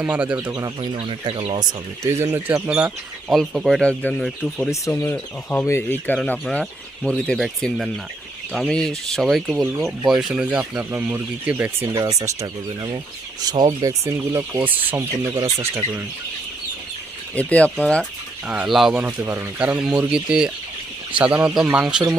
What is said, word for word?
মারা যাবে তখন আপনার কিন্তু অনেক টাকা লস হবে। তো এই জন্য হচ্ছে আপনারা অল্প কয়টার জন্য একটু পরিশ্রম হবে, এই কারণে আপনারা মুরগিতে ভ্যাকসিন দেন না। তো আমি সবাইকে বলবো বয়স অনুযায়ী আপনি আপনার মুরগিকে ভ্যাকসিন দেওয়ার চেষ্টা করবেন এবং সব ভ্যাকসিনগুলো কোর্স সম্পূর্ণ করার চেষ্টা করবেন, এতে আপনারা লাভবান হতে পারবেন। কারণ মুরগিতে সাধারণত মাংসের